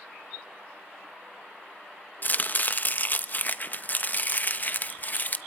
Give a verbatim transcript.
(no speech)